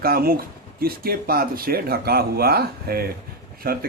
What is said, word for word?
का मुख किसके पाद से ढका हुआ है? सत्य